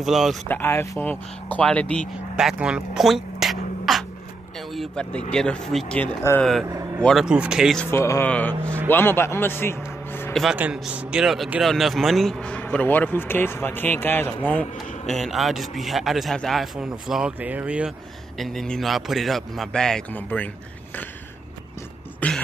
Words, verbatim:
Vlogs with the iPhone quality back on the point, ah. And we about to get a freaking uh waterproof case for uh well I'm about I'm gonna see if I can get out get out enough money for the waterproof case. If I can't, guys, I won't, and I'll just be I just have the iPhone to vlog the area, and then you know I put it up in my bag I'm gonna bring.